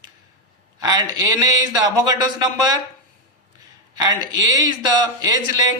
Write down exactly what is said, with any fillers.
and Na is the Avogadro's number and A is the edge length